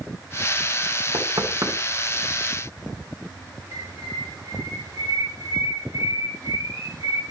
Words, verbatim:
(no speech)